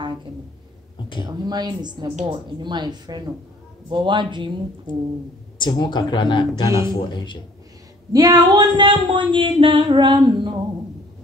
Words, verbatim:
Akemi. Okay. Ohima is na ball enuma e frɛ no. But what dream po. Te ho kakra na Ghana for Asia. Nia wona monyi na rano.